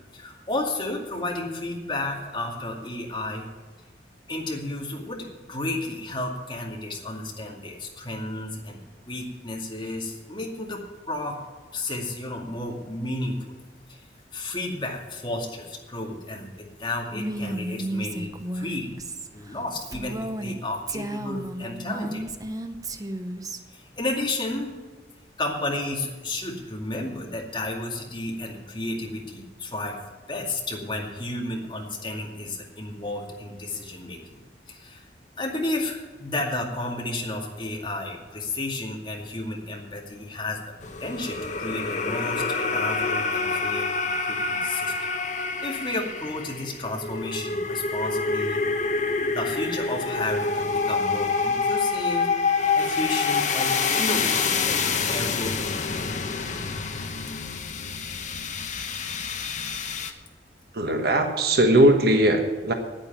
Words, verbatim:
Also, providing feedback after A I interviews would greatly help candidates understand their strengths and weaknesses, making the process, you know, more meaningful. Feedback fosters growth, and without it, Really, candidates music may feel works. lost even if Slow they it are down capable on the and talented. ones and twos. In addition, companies should remember that diversity and creativity thrive best when human understanding is involved in decision making. I believe that the combination of A I, precision, and human empathy has the potential to create the most powerful and fair recruitment system. If we approach this transformation responsibly, the future of hiring could become more inclusive, efficient, and innovative than ever before. Absolutely. Yeah.